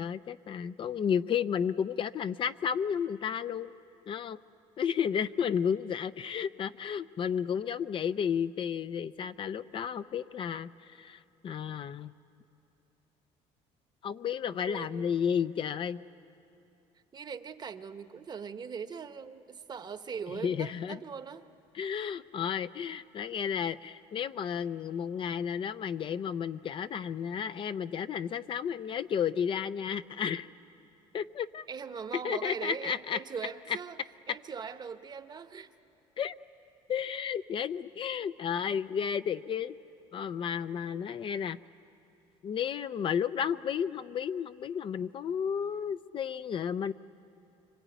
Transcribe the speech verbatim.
à, chắc là có nhiều khi mình cũng trở thành xác sống giống người ta luôn, đúng không? Mình cũng sợ mình cũng giống vậy thì thì thì sao ta, lúc đó không biết là à, không biết là phải làm gì gì trời. Nghĩ đến cái cảnh mà mình cũng trở thành như thế chứ sợ xỉu ấy, đất, đất luôn á. Rồi, nói nghe là nếu mà một ngày nào đó mà vậy mà mình trở thành em mà trở thành xác sống, em nhớ chừa chị ra nha. Em mà mong có ngày đấy em, em chừa em chứ, em chừa em đầu tiên đó. Rồi ghê thiệt chứ, mà mà, mà nói nghe là nếu mà lúc đó không biết không biết không biết là mình có suy nghĩ mình